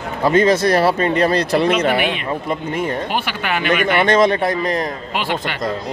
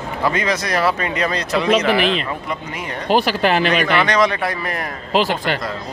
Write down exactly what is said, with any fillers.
अभी वैसे यहाँ पे इंडिया में ये चल नहीं रहा है, उपलब्ध नहीं है, हो सकता है आने वाले आने वाले टाइम में हो सकता है।